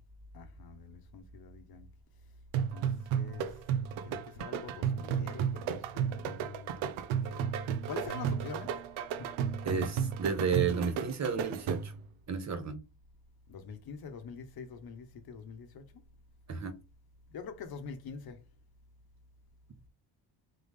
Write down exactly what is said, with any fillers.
Ajá, de Luis Fonsi y Daddy Yankee. ¿Cuáles son las opciones? Es desde dos mil quince a dos mil dieciocho, en ese orden. ¿dos mil quince, dos mil dieciséis, dos mil diecisiete y dos mil dieciocho? Ajá. Yo creo que es dos mil quince.